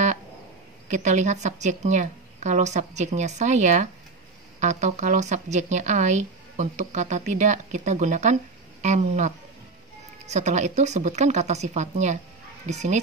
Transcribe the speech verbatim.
kita lihat subjeknya. Kalau subjeknya saya atau kalau subjeknya I, untuk kata tidak kita gunakan am not. Setelah itu sebutkan kata sifatnya. Di sini